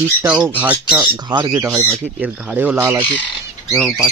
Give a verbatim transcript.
পিঠটা ও ঘাড়টা ঘাড় যেটা হয় পাখির এর ঘাড়েও লাল আছে এবং